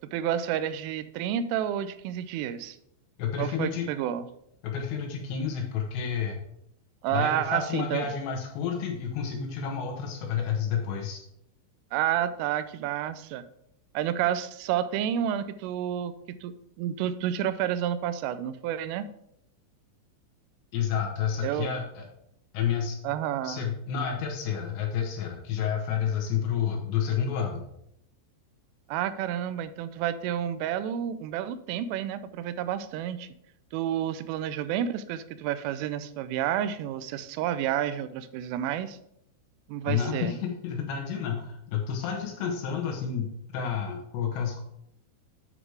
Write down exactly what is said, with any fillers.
Tu pegou as férias de trinta ou de quinze dias? Eu Qual prefiro foi que tu de, pegou? eu prefiro de quinze porque daí eu Ah, faço sim, uma então. viagem mais curta e, e consigo tirar uma outras férias depois. Ah, tá, que massa. Aí no caso só tem um ano que tu que tu, tu, tu tirou férias no ano passado, não foi, né? Exato, essa aqui Eu, é, é minha. aham. se- Não, é a terceira, é a terceira, que já é férias assim pro, do segundo ano. Ah, caramba, então tu vai ter um belo um belo tempo aí, né, pra aproveitar bastante. Tu se planejou bem para as coisas que tu vai fazer nessa tua viagem, ou se é só a viagem, outras coisas a mais? Como vai Não, ser? na verdade não. Eu tô só descansando assim para colocar as